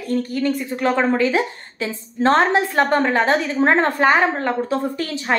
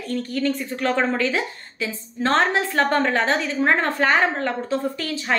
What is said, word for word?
இன்னைக்கு evening six ஓ clock முடியுது. தென் normal slub umbrella, அதாவது இதுக்கு முன்னாடி நம்ம ஃபிளேர் அம்ப்ரெல்லா கொடுத்தோம் ஃபிஃப்டி இன்ச் ஹை